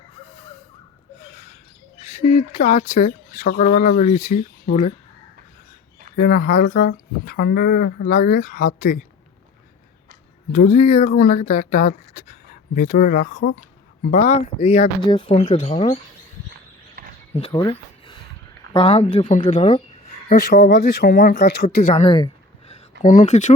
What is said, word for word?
শীত আছে, সকালবেলা বেরিয়েছি বলে, কেন হালকা ঠান্ডা লাগে হাতে। যদি এরকম লাগে তো একটা হাত ভেতরে রাখো বা এই হাত দিয়ে ফোনকে ধরো, ধরে বা হাত দিয়ে ফোনকে ধরো। সব হাতই সমান কাজ করতে জানে, কোনো কিছু